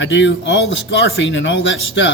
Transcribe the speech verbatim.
I do all the scarfing and all that stuff.